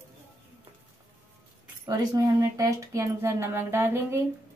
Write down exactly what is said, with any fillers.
और इसमें हमने टेस्ट के अनुसार नमक डालेंगे।